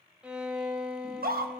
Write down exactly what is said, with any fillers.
(no speech)